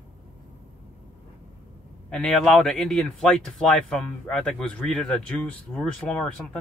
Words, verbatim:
And they allowed an Indian flight to fly from, I think it was Rita to Jerusalem or something.